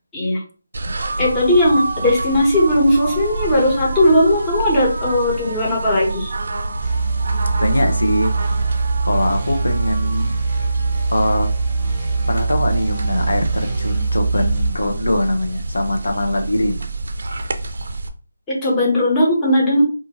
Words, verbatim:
Iya. Eh tadi yang destinasi belum selesai nih, baru satu Bromo. Kamu ada uh, tujuan apa lagi? Banyak sih. Kalau aku pengen uh, pernah tahu gak nih Yumna, air terjun Coban Rondo namanya, sama Taman Labirin. Eh Coban Rondo aku pernah dengar.